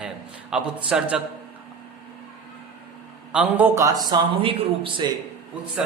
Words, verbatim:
है। अब उत्सर्जक अंगों का सामूहिक रूप से उत्सर्जन